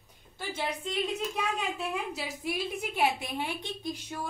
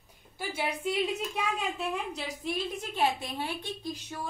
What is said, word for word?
तो जर्सील्ड जी क्या कहते हैं? जर्सील्ड जी कहते हैं कि किशोर